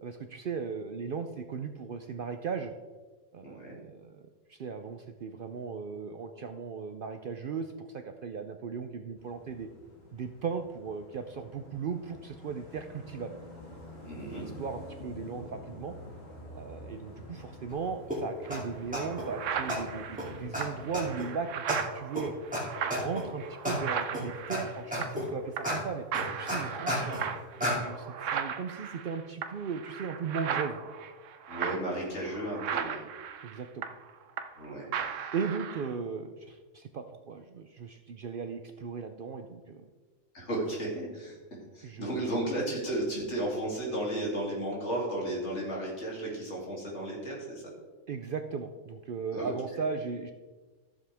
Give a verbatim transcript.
Parce que tu sais, heu, les Landes, c'est connu pour, heu, ses marécages. Heu, Ouais. tu sais, avant, c'était vraiment, heu, entièrement, heu, marécageux. C'est pour ça qu'après, il y a Napoléon qui est venu planter des des pins pour, heu, qui absorbent beaucoup l'eau pour que ce soit des terres cultivables. Mmh mh. L'histoire un petit peu des Landes rapidement. Heu et donc du coup, forcément, ça a créé des méandres, ça a créé des des des des endroits où les lacs, en fait, si tu veux, heu, rentrent un petit peu dans dans les terres. Enfin, je sais pas si on peut appeler ça comme ça, mais tu sais, les tranches, heu, c'est c'est comme si c'était un petit peu, heu, tu sais, un peu mangrove. Ouais, marécageux un peu, ouais. Exactement. Ouais. Et donc, heu, je sais pas pourquoi, je me je me suis dit que j'allais aller explorer là-dedans et donc, heu OK. je Donc donc là, tu te tu t'es enfoncé dans les dans les mangroves, dans les dans les marécages là qui s'enfonçaient dans les terres, c'est ça? Exactement. Donc, heu, avant OK. ça, j'ai j